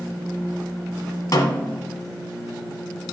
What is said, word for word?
(no speech)